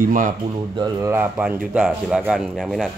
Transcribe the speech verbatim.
lima puluh delapan juta, silakan yang minat.